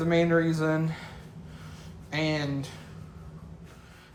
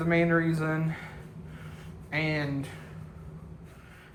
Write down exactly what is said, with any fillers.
the main reason. And